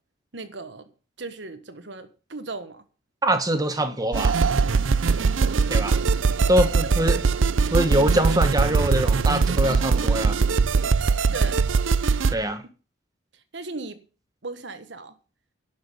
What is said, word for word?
那个就是怎么说呢，步骤吗？大致都差不多吧，对吧？都不不是不是油姜蒜加肉这种，大致都要差不多呀。对。对呀。但是你，我想一想啊，